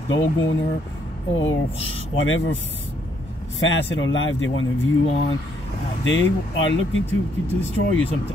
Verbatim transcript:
dog owner or whatever facet of life they want to view on. Uh, they are looking to, to destroy you. Some,